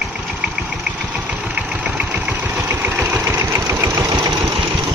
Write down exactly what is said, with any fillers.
(no speech)